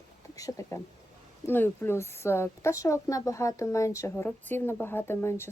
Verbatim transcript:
Так що таке. Ну і плюс пташок набагато менше, горобців набагато менше.